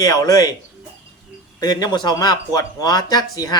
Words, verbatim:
แก้วเลยตื่นยามมื้อเช้ามาปวดหัวจักสิหา